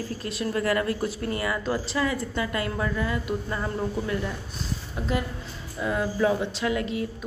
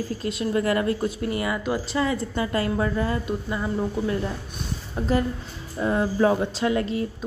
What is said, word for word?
Notification वगैरह भी कुछ भी नहीं आया। तो अच्छा है, जितना टाइम बढ़ रहा है तो उतना हम लोगों को मिल रहा है। अगर ब्लॉग अच्छा लगी तो